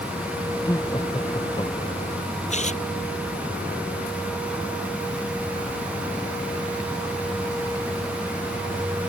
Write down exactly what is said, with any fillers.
(no speech)